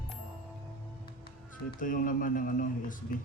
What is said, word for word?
So ito yung laman ng ano, U S B.